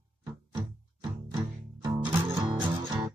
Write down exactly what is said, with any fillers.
(no speech)